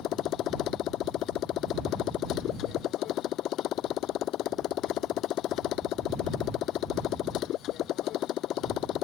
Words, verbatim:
(no speech)